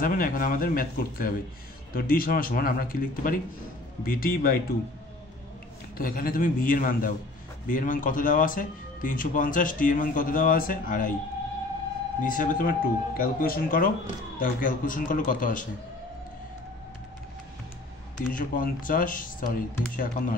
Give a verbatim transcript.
যাবে না, এখন আমাদের ম্যাথ করতে হবে। তো ডি সমান সমান আমরা কি লিখতে পারি, ভিটি বাই টু। তো এখানে তুমি ভি এর মান দাও, ভি এর মান কত দেওয়া আছে তিনশো পঞ্চাশ, টি এর মান কত দেওয়া আছে আড়াই, নিচে হবে তোমার টু। ক্যালকুলেশন করো, দেখো ক্যালকুলেশন করো কত আসে, তিনশো পঞ্চাশ সরি তিনশো একান্ন